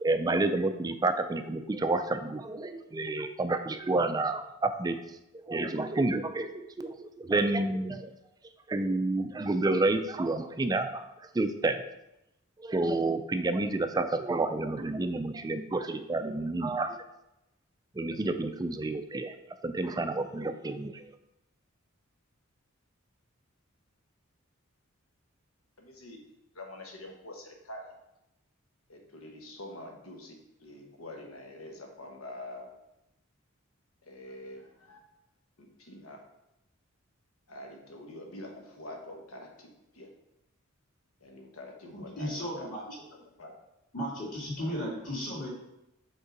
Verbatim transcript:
eh, maelezo ambayo tulipata kwenye kumekucha WhatsApp eh, kwamba kulikuwa na updates ya hizo mafungu, then mgombea urais wa Mpina still stands. So pingamizi la sasa kwa vyama vingine mwanasheria mkuu wa serikali ni nini hasa? Nimekuja kujifunza hiyo pia. Asanteni sana kwa kuja kuelimisha. Pingamizi la mwanasheria mkuu wa serikali e, tulilisoma juzi, lilikuwa linaeleza kwamba e, Mpina aliteuliwa bila kufuatwa utaratibu pia. Yaani utaratibu wa isome macho macho tusitumie tusome